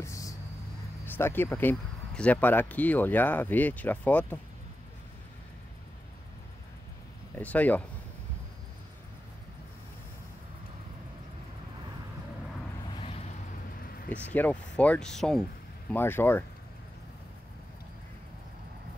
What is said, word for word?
Está aqui para quem quiser parar aqui, olhar, ver, tirar foto. É isso aí, ó. Esse aqui era o Ford Son Major.